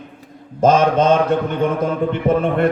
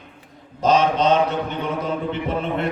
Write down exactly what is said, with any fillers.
বারবার যখনই গণতন্ত্র বিপন্ন হয়ে